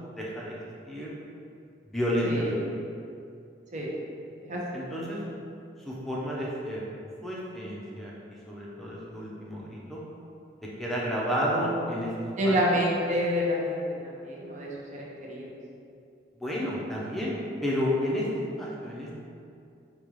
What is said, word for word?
deja de existir violencia. Sí, sí, es así. Entonces, su forma de ser, su esencia y sobre todo este último grito, te queda grabado en ese En la espacio. mente de la gente también, o de sus seres queridos. Bueno, también, pero en ese espacio, en ese